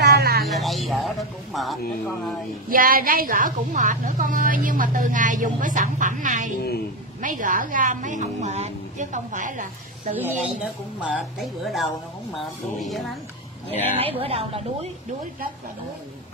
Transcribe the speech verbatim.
Ta là, là... đây gỡ nó cũng mệt ừ. nữa con ơi. Giờ đây gỡ cũng mệt nữa con ơi, nhưng mà từ ngày dùng cái sản phẩm này ừ. mấy gỡ ra mấy ừ. không mệt, chứ không phải là tự nhiên. Đây nó cũng mệt, thấy bữa đầu nó cũng mệt đuối dữ lắm. Dạ. Mấy bữa đầu là đuối, đuối rất là đuối.